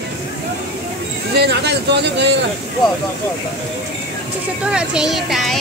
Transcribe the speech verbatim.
直接拿袋子装就可以了。多少装？多少装？这是多少钱一打呀？